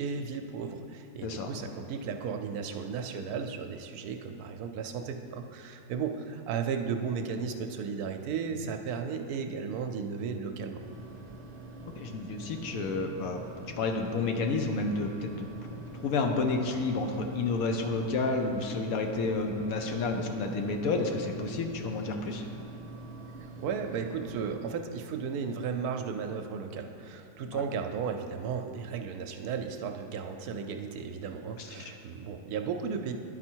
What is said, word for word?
villes pauvres. Et du coup, ça complique la coordination nationale sur des sujets comme par exemple la santé. Hein. Mais bon, avec de bons mécanismes de solidarité, ça permet également d'innover localement. Ok, je me dis aussi que bah, tu parlais de bons mécanismes, ou même de peut-être de trouver un bon équilibre entre innovation locale ou solidarité euh, nationale, parce qu'on a des méthodes. Est-ce que c'est possible? Tu peux m'en dire plus? Ouais, bah écoute, euh, en fait, il faut donner une vraie marge de manœuvre locale, tout en gardant évidemment des règles nationales, histoire de garantir l'égalité, évidemment. Hein. Bon, il y a beaucoup de pays